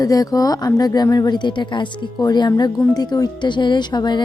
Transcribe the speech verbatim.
তো দেখো আমরা গ্রামের বাড়িতে এটা কাজ কি করি, আমরা ঘুম থেকে উঠতে সেরে সবাই